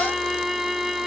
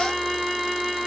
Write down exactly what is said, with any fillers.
(no speech)